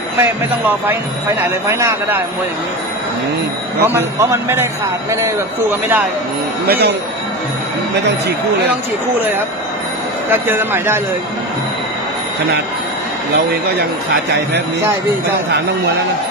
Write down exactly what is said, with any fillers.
ไม่ไม่ต้องรอไฟไฟไหนเลยไฟหน้าก็ได้มวยอย่างนี้เพราะมันเพราะมันไม่ได้ขาดไม่ได้แบบสู้กันไม่ได้ไม่ต้องไม่ต้องฉีกคู่เลยไม่ต้องฉีกคู่เลยครับจะเจอกันใหม่ได้เลยขนาดเราเองก็ยังคาใจแพ้นี้ใช่พี่ไม่ต้องถามนักมวยแล้วนะ